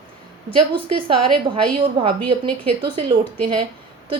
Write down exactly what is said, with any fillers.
जब उसके सारे भाई और भाभी अपने खेतों से लौटते हैं तो